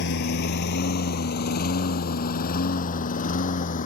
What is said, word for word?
(no speech)